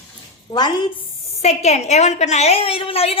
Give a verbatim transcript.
one second ఏమనుకున్నా ఏ